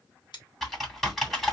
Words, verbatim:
(no speech)